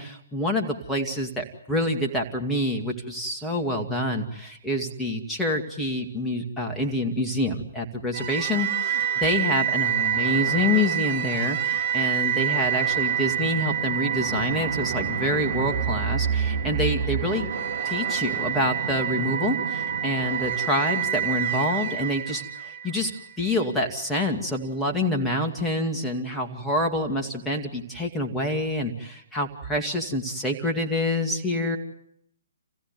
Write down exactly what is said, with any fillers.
one of the places that really did that for me, which was so well done, is the Cherokee Mu uh, Indian Museum at the reservation. They have an amazing museum there, and they had actually Disney help them redesign it, so it's, like, very world class, and they they really teach you about the removal and the tribes that were involved, and they just you just feel that sense of loving the mountains and how horrible it must have been to be taken away and how precious and sacred it is here.